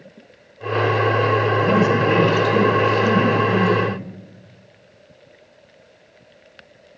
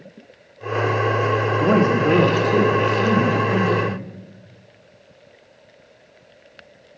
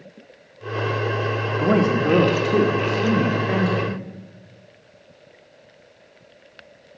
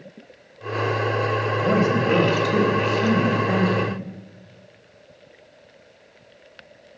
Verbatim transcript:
Boys and girls too, so many friends of him.